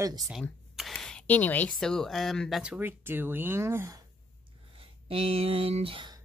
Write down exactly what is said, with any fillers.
They're the same. Anyway, so um, that's what we're doing. And